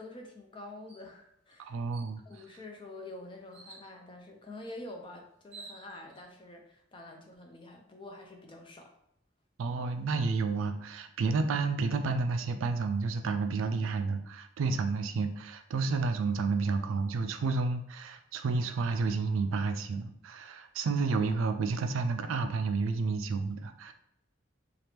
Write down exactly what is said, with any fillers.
都是挺高的，哦，不是说有那种很矮，但是可能也有吧，就是很矮，但是打篮球很厉害，不过还是比较少。哦，那也有啊。别的班别的班的那些班长就是打得比较厉害的，队长那些都是那种长得比较高，就初中初一初二就已经一米八几了，甚至有一个我记得在那个二班有一个一米九的。